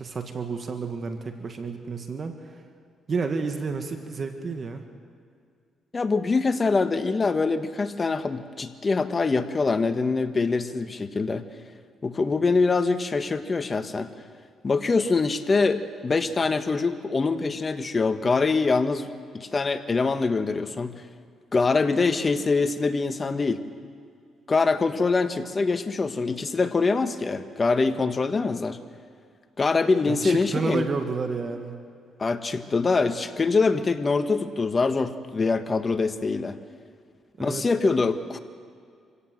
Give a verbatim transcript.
saçma bulsam da bunların tek başına gitmesinden, yine de izlemesi zevkliydi ya. Ya bu büyük eserlerde illa böyle birkaç tane ha- ciddi hata yapıyorlar nedenini belirsiz bir şekilde. Bu, bu beni birazcık şaşırtıyor şahsen. Bakıyorsun işte beş tane çocuk onun peşine düşüyor. Gaara'yı yalnız iki tane elemanla gönderiyorsun. Gaara bir de şey seviyesinde bir insan değil. Gaara kontrolden çıksa geçmiş olsun. İkisi de koruyamaz ki. Gaara'yı kontrol edemezler. Gaara bildiğin senin Çıktığını da şeyin. gördüler yani. Ha, çıktı da çıkınca da bir tek Naruto tuttu. Zar zor tuttu diğer kadro desteğiyle. Nasıl Evet. yapıyordu?